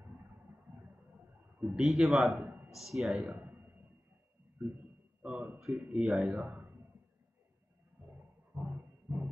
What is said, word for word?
D के बाद सी आएगा और फिर ए आएगा।